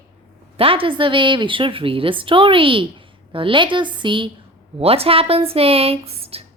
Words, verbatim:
That is the way we should read a story. Now let us see what happens next.